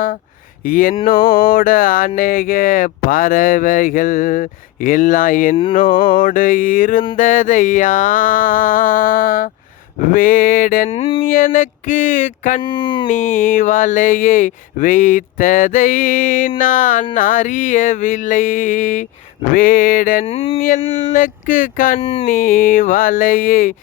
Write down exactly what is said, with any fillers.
என்னோடு அநேக பறவைகள் எல்லாம் என்னோடு இருந்ததையா. வேடன் எனக்கு கண்ணி வலையை வைத்ததை நான் அறியவில்லை. வேடன் எனக்கு கண்ணி வலையை